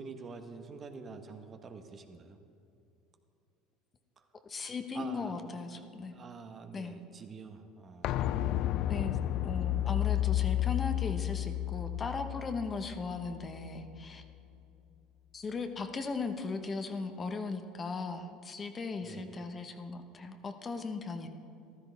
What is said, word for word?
기분이 좋아진 순간이나 장소가 따로 있으신가요? 어, 집인 것 아, 같아요, 저. 네. 아, 네. 네, 집이요. 어, 네, 어, 아무래도 제일 편하게 있을 수 있고, 따라 부르는 걸 좋아하는데, 부를, 밖에서는 부르기가 좀 어려우니까 집에 있을 때가 네. 제일 좋은 것 같아요. 어떤 편이에요?